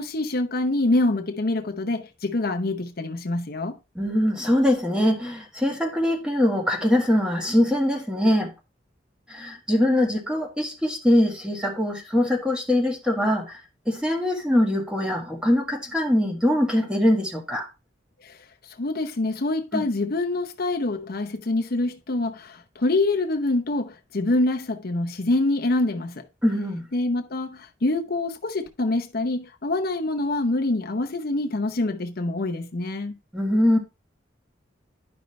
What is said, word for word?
しい瞬間に目を向けてみることで軸が見えてきたりもしますよ。うん、そうですね。制作理由を書き出すのは新鮮ですね。自分の軸を意識して制作を創作をしている人は、エスエヌエス の流行や他の価値観にどう向き合っているんでしょうか？そうですね。そういっうん、た自分のスタイルを大切にする人は、取り入れる部分と自分らしさっていうのを自然に選んでいます。うん、で、また、流行を少し試したり、合わないものは無理に合わせずに楽しむって人も多いですね。うん